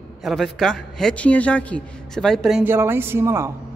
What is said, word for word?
ela vai ficar retinha já aqui. Você vai prender ela lá em cima, lá, ó.